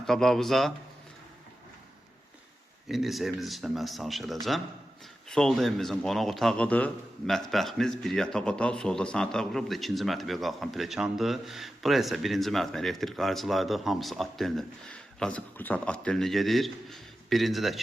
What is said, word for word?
Qabağımıza indi isə evimiz içində mən tanış edəcəm. Solda evimizin qonaq otağıdır. Mətbəximiz bir yataq otağı, solda sanitar qrup, bu da ikinci mərtəbəyə qalxan plekandır. Buraya isə birinci mərtəbə elektrik ayrıcılardır. Hamısı atdelini, razı kursat atdelini gedir. Birinci də